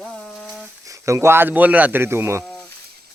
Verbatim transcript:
तुमको आज बोल रहा रे तू मग